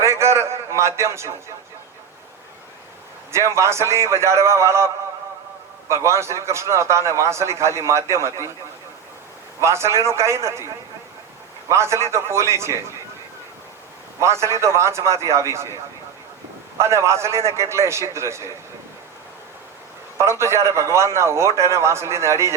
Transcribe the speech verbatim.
ખરેખર માધ્યમ શું? જેમ વાંસળી વજાડવા વાળા ભગવાન શ્રી કૃષ્ણ હતા અને વાંસળી ખાલી માધ્યમ હતી, વાંસળીનું કઈ નથી. વાંસળી તો પોલી છે, વાંસળી તો વાંસમાંથી આવી છે અને વાંસળીને કેટલાય છિદ્ર છે, પરંતુ જયારે ભગવાનના હોઠ અને વાંસળીને અડી